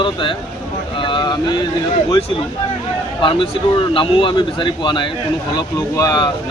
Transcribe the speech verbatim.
আমি যিহেতু গৈছিলোঁ ফাৰ্মাচীটোৰ নামো আমি বিচাৰি পোৱা নাই, কোনো ফলক লগোৱা